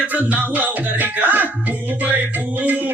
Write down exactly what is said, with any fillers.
नाव गाव का मुंबई